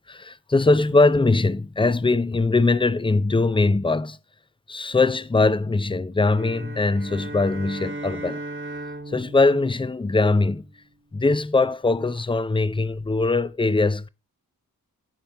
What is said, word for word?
The Swachh Bharat Mission has been implemented in two main parts: Swachh Bharat Mission Gramin and Swachh Bharat Mission Urban. Swachh Bharat Mission Gramin. This part focuses on making rural areas